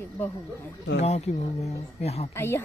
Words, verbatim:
बहू है, गाँव की बहू है यहाँ।